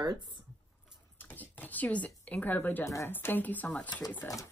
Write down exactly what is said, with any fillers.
She was incredibly generous. Thank you so much, Teresa.